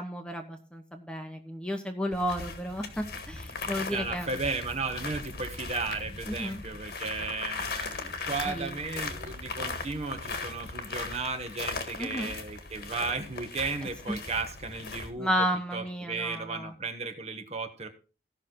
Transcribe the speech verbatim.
muovere abbastanza bene, quindi io seguo loro, però devo dire No, no, che fai bene, ma no, nemmeno ti puoi fidare, per Mh-mh. esempio, perché qua da Sì. me di continuo ci sono sul giornale gente Mh-mh. che che va in weekend e poi casca nel dirupo, Mamma piuttosto mia, che no, lo vanno a no. prendere con l'elicottero.